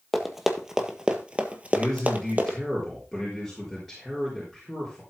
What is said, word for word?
It is indeed terrible, but it is with a terror that purifies.